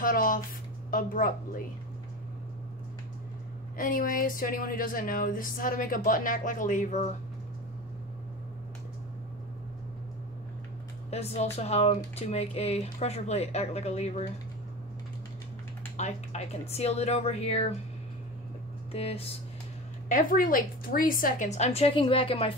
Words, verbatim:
cut off abruptly. Anyways, to anyone who doesn't know, this is how to make a button act like a lever. This is also how to make a pressure plate act like a lever. I, I concealed it over here. Like this. Every like three seconds, I'm checking back at my